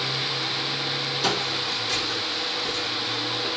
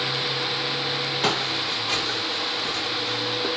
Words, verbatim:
(no speech)